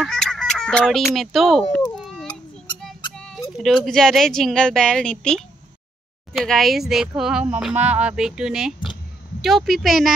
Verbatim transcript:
दौड़ी में तू रुक जा रे जिंगल बैल नीति। तो गाइस देखो मम्मा और बेटू ने टोपी पहना